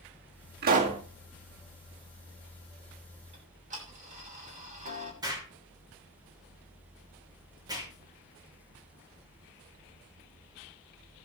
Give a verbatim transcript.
(no speech)